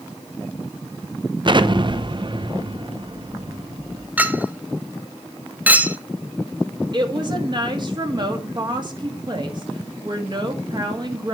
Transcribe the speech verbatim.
It was a nice remote bosky place where no prowling